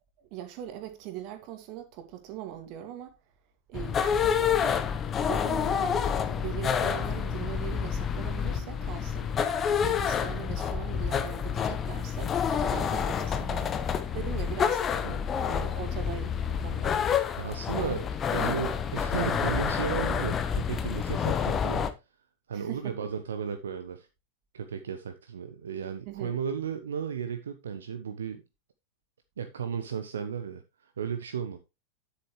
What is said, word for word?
Ya şöyle, evet, kediler konusunda toplatılmamalı diyorum ama e, dinlemeyi yasaklanabilirse kalsın. Dedim ya, biraz ortada hani olur ya, bazen tabela koyarlar. Köpek yasaktır mı? Yani koymalarına da gerek yok bence. Bu bir, ya common sense derler ya. Öyle bir şey olmalı.